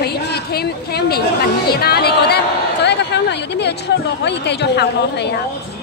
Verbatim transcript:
喜住聽聽民民意啦，你覺得作為一個香港人有啲咩出路可以繼續行落去啊？